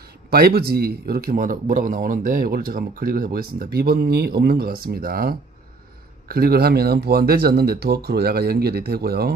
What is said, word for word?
파이브 지 이렇게 뭐라고 나오는데 이거를 제가 한번 클릭을 해보겠습니다. 비번이 없는 것 같습니다. 클릭을 하면은 보완되지 않는 네트워크로 야가 연결이 되고요.